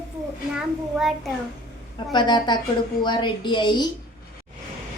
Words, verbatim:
ഞാൻ പോവാട്ടോ. അപ്പൊ അതാ തക്കട് പോവാൻ റെഡിയായി.